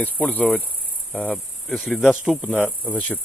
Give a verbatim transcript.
использовать, если доступно, значит,